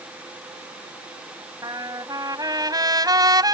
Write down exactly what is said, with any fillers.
(no speech)